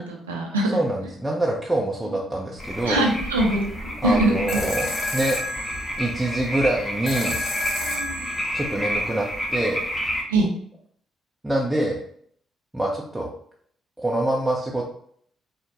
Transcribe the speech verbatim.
とか。そうなんです。なんなら今日もそうだったんですけど、はい、そうです。あの、ね、いちじぐらいにちょっと眠くなって、ええ。なんで、まあちょっと、このまんま仕事